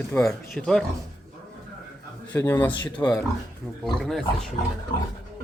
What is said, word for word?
Четвер. Четвер? Сьогодні у нас четвер. Ну, повернеться чи ні?